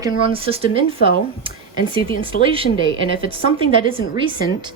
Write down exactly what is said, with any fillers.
can run system info and see the installation date, and if it's something that isn't recent,